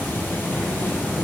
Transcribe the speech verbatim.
(no speech)